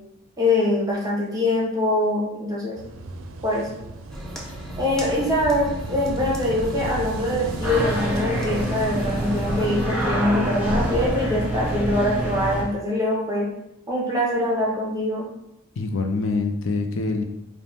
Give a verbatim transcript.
eh, bastante tiempo, entonces, por eso. Eh, y sabes, eh, bueno, te digo que hablando de vestido y hablando de fiesta, de verdad, me tengo que ir porque me quedaron una fiesta y ya está haciendo horas que vaya. Entonces, Leo, fue un placer hablar contigo. Igualmente, Kelly.